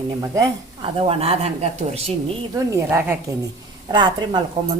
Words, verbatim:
ನಿಮಗೆ ಅದು ಒಣಾದ ಹಂಗೆ ತೋರಿಸೀನಿ. ಇದು ನೀರಾಗ ಹಾಕೀನಿ. ರಾತ್ರಿ ಮಲ್ಕೊಂಬಂದು